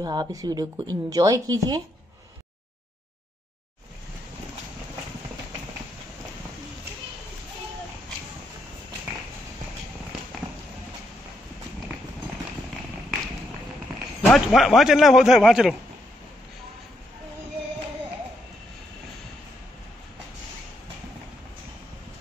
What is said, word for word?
आप इस वीडियो को एंजॉय कीजिए। वहाँ वहाँ चलना है, बहुत है, वहाँ चलो।